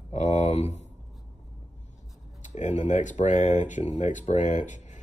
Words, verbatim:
um, and the next branch and the next branch.